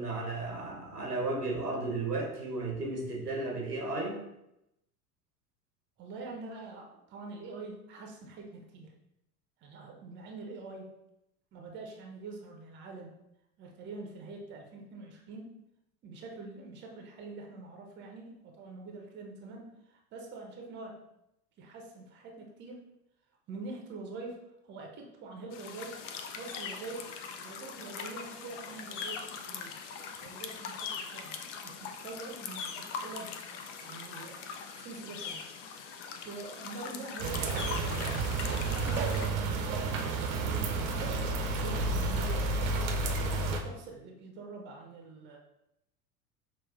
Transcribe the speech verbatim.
على على وجه الأرض دلوقتي وهيتم استبدالها بالاي اي؟ والله عندنا طبعا الاي اي حسن حياتنا كتير. يعني بما ان الاي اي ما بداش يعني يظهر للعالم غير تقريبا في نهايه ألفين واتنين وعشرين بشكل بشكل الحالي اللي احنا نعرفه. يعني هو طبعا موجود قبل كده من زمان، بس انا شايف ان هو بيحسن في حياتنا كتير. ومن ناحيه الوظائف، هو اكيد طبعا هي الوظائف هي الوظائف وظائف الوظائف فيها كمان وظائف كتير. وظائف محتاجه محتاجه تنزل الشخص اللي بيدرب عن ال